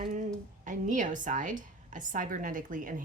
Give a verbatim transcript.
and a Neoside, a cybernetically enhanced